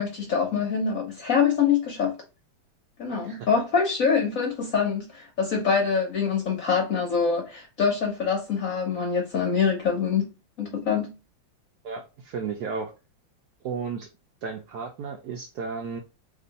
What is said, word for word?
Möchte ich da auch mal hin, aber bisher habe ich's noch nicht geschafft. Genau. Aber voll schön, voll interessant, dass wir beide wegen unserem Partner so Deutschland verlassen haben und jetzt in Amerika sind. Interessant. Ja, finde ich auch. Und dein Partner ist dann